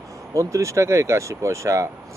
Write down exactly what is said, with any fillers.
উনত্রিশ টাকা একাশি পয়সা।